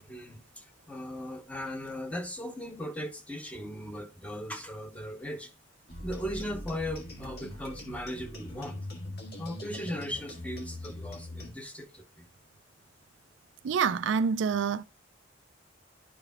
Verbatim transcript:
Mm. Uh, and uh, that softening protects teaching but dulls uh, their edge. The original fire uh, becomes manageable warmth. Uh, future generations feels the loss distinctively. Yeah, and uh,